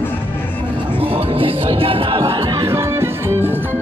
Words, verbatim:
Porque soy carnavalero.